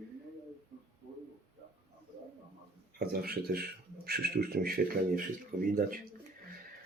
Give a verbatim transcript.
A zawsze też przy sztucznym świetle nie wszystko widać.